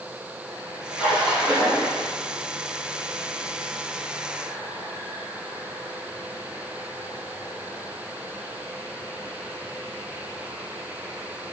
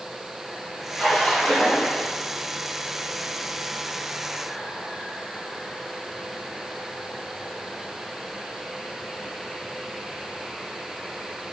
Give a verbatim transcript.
(no speech)